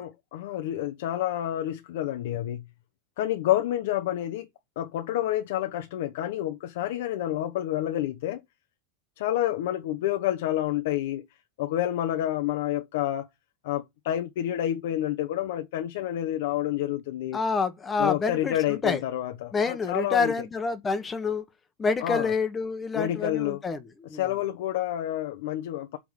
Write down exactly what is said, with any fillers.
అహా! రి చాలా రిస్క్ కదండీ అవి. కానీ గవర్నమెంట్ జాబ్ అనేది ఆహ్, కొట్టడం అనేది చాలా కష్టమే. కానీ ఒక్కసారి గాని దాని లోపలికి వెళ్ళగలిగితే చాలా మనకు ఉపయోగాలు చాలా ఉంటాయి. ఒకవేళ మనగా మన యొక్క ఆహ్, టైమ్ పీరియడ్ అయిపోయిందంటే కూడా మనకు పెన్షన్ అనేది రావడం జరుగుతుంది. ఆ! ఆ మనం ఒకసారి బెనిఫిట్స్ రిటైర్డ్ అయిపోయిన ఉంటాయి. తర్వాత. ఆ! మెయిన్ చాలా రిటైర్ అయిన ఉంటాయి. తర్వాత పెన్షను, ఆ! మెడికల్ ఎయిడు ఇలాంటివన్నీ మెడికల్‌లో ఉంటాయండి. హ్మ్. సెలవులు కూడా మంచివ ప